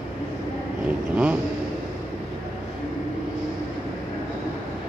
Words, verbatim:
ரைட்டுங்களா?